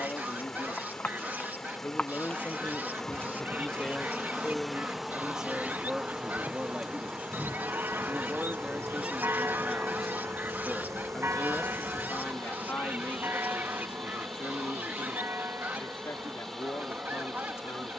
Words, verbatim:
They will learn something with detail, feeling, unnecessary work, or like in a word, their attention will be aroused. But un- unless we can find that high naval exercise in Germany and Italy, it is expected that war will plunge into time